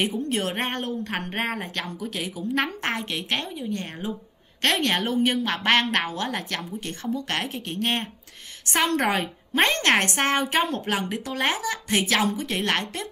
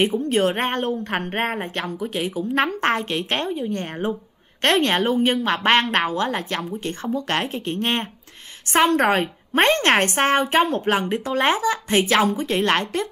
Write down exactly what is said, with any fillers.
Chị cũng vừa ra luôn, thành ra là chồng của chị cũng nắm tay chị kéo vô nhà luôn. Kéo nhà luôn, nhưng mà ban đầu á, là chồng của chị không có kể cho chị nghe. Xong rồi mấy ngày sau, trong một lần đi toilet á, thì chồng của chị lại tiếp